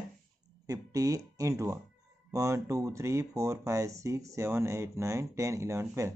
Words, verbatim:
fifty into one, one, two, three, four, five, six, seven, eight, nine, ten, eleven, twelve.